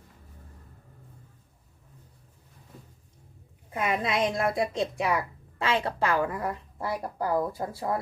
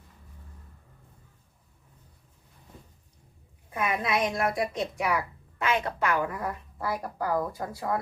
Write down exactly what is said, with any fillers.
ขาในเราจะเก็บจากใต้กระเป๋านะคะใต้กระเป๋าช้อนๆ